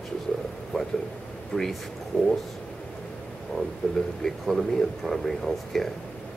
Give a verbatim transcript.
which was a, quite a brief course on political economy and primary health care.